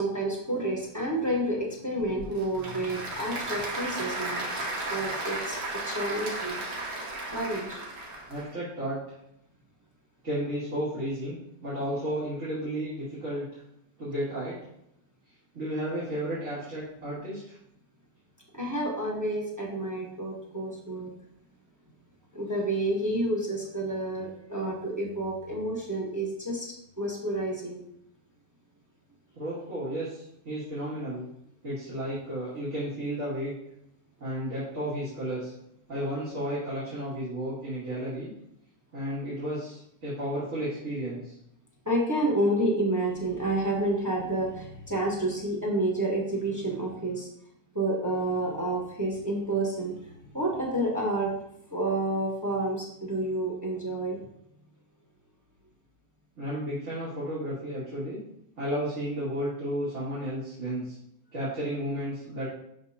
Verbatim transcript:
Sometimes portraits. I'm trying to experiment more with abstract pieces now, but it's a challenging challenge. Abstract art can be so freezing, but also incredibly difficult to get right. Do you have a favorite abstract artist? I have always admired Rothko's work. The way he uses color uh, to evoke emotion is just mesmerizing. Rothko, yes, he is phenomenal. It's like uh, you can feel the weight and depth of his colors. I once saw a collection of his work in a gallery, and it was a powerful experience. I can only imagine. I haven't had the chance to see a major exhibition of his per- uh, of his in person. What other art uh, forms do you enjoy? I'm a big fan of photography actually. I love seeing the world through someone else's lens, capturing moments that